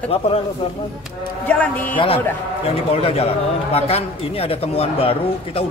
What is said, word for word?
Laporan lo sama? Jalan di jalan. Polda. Yang di Polda jalan. Bahkan ini ada temuan baru, kita